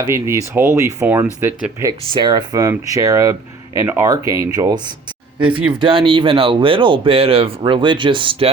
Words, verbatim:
having these holy forms that depict seraphim, cherub, and archangels. If you've done even a little bit of religious study